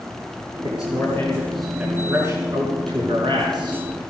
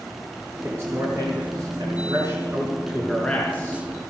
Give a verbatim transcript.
Takes north entrance, heading direction out to harass